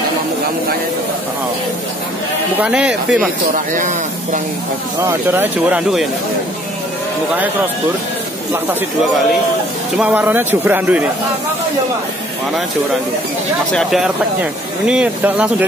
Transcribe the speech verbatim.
Muka-mukanya itu. Oh. Mukanya V Mas. Coraknya kurang bagus. Oh, coraknya Jawa Randu kayaknya. Mukanya crossbur, laktasi dua kali. Cuma warnanya Jawa Randu ini. Warnanya Jawa Randu. Masih ada airtag-nya. Ini langsung dari